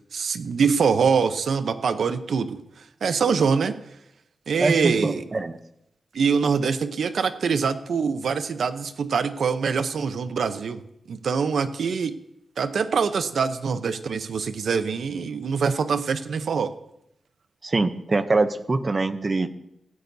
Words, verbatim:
de forró, samba, pagode, tudo. É São João, né? É São João. E, É. e o Nordeste aqui é caracterizado por várias cidades disputarem qual é o melhor São João do Brasil. Então aqui, até para outras cidades do Nordeste também, se você quiser vir, não vai faltar festa nem forró. Sim, tem aquela disputa, né, entre